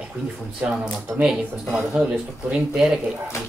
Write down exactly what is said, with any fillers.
e quindi funzionano molto meglio in questo modo. Sono delle strutture intere che